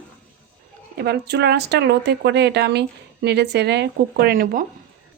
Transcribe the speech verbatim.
এবার চুলার আঁচটা লোতে করে এটা আমি নেড়ে চেড়ে কুক করে নেব।